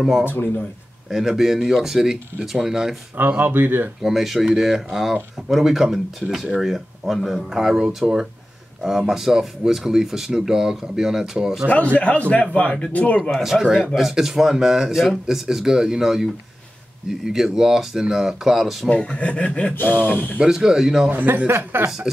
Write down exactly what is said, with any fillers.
tomorrow. twenty-ninth. And he'll be in New York City the twenty-ninth. I'll, um, I'll be there. Gonna make sure you're there. Uh, when are we coming to this area on the um, High Road tour? Uh, myself, Wiz Khalifa, Snoop Dogg. I'll be on that tour. So how's that, how's that vibe? The tour vibe. That's how's great. That vibe? It's, it's fun, man. It's, yeah? a, it's it's good. You know, you you, you get lost in a cloud of smoke, um, but it's good. You know, I mean, it's it's. it's